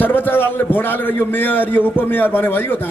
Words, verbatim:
सर्वोच्च अदालतले भोट हालेर यो मेयर यो उपमेयर भने भइगयो त।